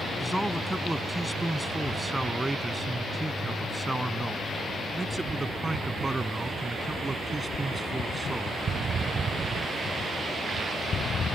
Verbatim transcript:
Dissolve a couple of teaspoons full of saleratus in a teacup of sour milk. Mix it with a pint of buttermilk and a couple of teaspoons full of salt.